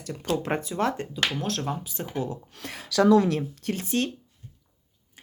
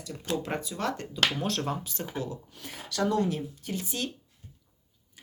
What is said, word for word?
пропрацювати допоможе вам психолог. Шановні тільці,